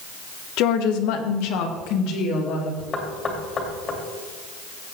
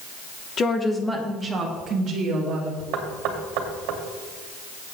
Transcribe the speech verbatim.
George's mutton chop congealed on the